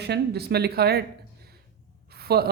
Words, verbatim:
जिसमें लिखा है